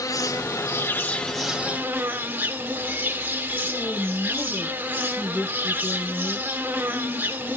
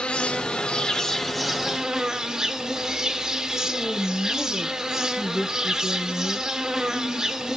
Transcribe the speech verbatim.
Well, now that you just speak right now,